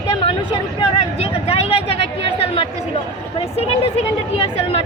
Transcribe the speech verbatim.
মানুষের উপরে ওরা যে জায়গায় জায়গায় টিয়ার সেল মারতেছিল, মানে সেকেন্ডে সেকেন্ডে টিয়ার সেল মারতে